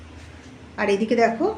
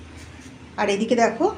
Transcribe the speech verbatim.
আর এদিকে দেখো